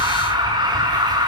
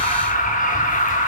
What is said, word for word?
(no speech)